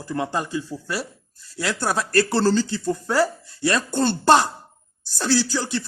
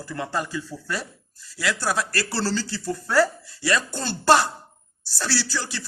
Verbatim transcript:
comportemental qu'il faut faire, il y a un travail économique qu'il faut faire, il y a un combat spirituel qu'il faut